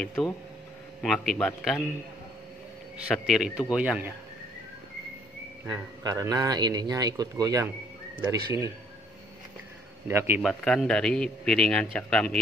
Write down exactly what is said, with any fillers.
itu mengakibatkan setir itu goyang ya. Nah, karena ininya ikut goyang dari sini, diakibatkan dari piringan cakram ini